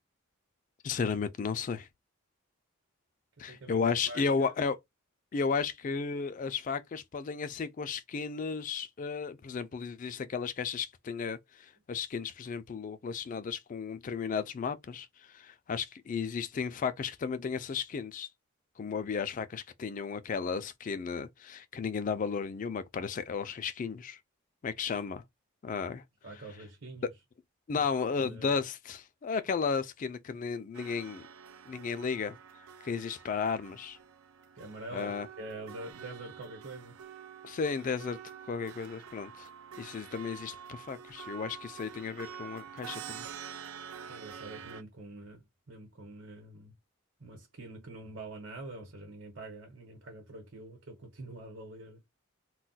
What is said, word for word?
Sinceramente, não sei. Pensei que Eu havia acho, eu, facas. eu, eu acho que as facas podem é ser com as skins, eh, por exemplo, existem aquelas caixas que tenha as skins, por exemplo, relacionadas com determinados mapas. Acho que existem facas que também têm essas skins. Como havia as facas que tinham aquela skin eh, que ninguém dá valor nenhuma, que parece aos risquinhos. Como é que chama? Ah, Faca aos risquinhos. não, uh, Eh, Dust. Aquela skin que ni- ninguém, ninguém liga, que existe para armas. que é amarela, Ah, que é o de- desert qualquer coisa. sim, Desert, qualquer coisa, pronto. Isso também existe para facas. Eu acho que isso aí tem a ver com a caixa também. O engraçado é que mesmo com, eh, mesmo com eh, uma skin que não vale nada, ou seja, ninguém paga, ninguém paga por aquilo, aquilo continua a valer.